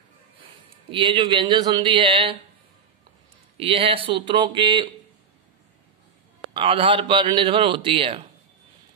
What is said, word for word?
ये जो व्यंजन संधि है यह है सूत्रों के आधार पर निर्भर होती है।